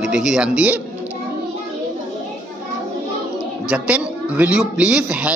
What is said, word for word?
देखिए ध्यान दिए, Jatin will you please help